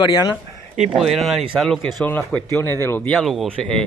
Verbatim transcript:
y poder analizar lo que son las cuestiones de los diálogos eh,